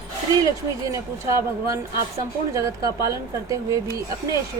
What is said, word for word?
श्री लक्ष्मी जी ने पूछा, भगवान आप संपूर्ण जगत का पालन करते हुए भी अपने